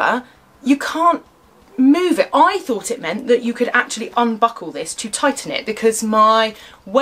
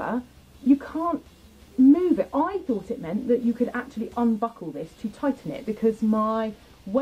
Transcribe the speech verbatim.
you can't move it. I thought it meant that you could actually unbuckle this to tighten it because my